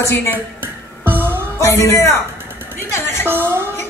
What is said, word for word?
Sini. Oh sini ya. Ini nggak.